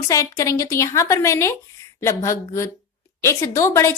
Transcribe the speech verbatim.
set करेंगे तो यहाँ पर मैंने लगभग एक से दो बड़े